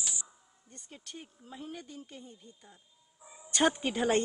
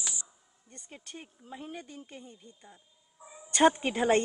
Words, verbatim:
जिसके ठीक महीने दिन के ही भीतर छत की ढलाई